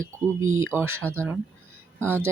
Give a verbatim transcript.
খুবই অসাধারণ। আ যা